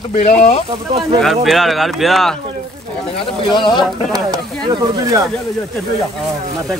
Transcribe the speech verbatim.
बेड़ा बेड़ा लगा बेड़ा